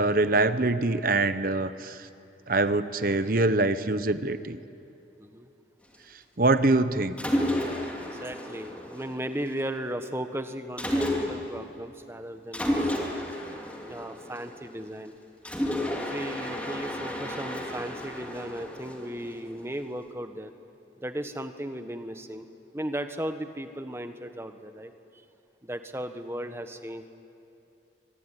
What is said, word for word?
uh, reliability and uh, I would say real life usability. Mhm. What do you think? Exactly. I mean, maybe we are uh, focusing on practical problems rather than uh, fancy design. If we literally focus on the fancy design, I think we may work out there. That is something we've been missing. I mean, that's how the people mindsets out there, right? That's how the world has changed.